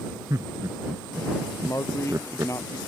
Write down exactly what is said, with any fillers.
Marjorie did not